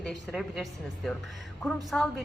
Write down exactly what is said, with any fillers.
değiştirebilirsiniz diyorum. Kurumsal bir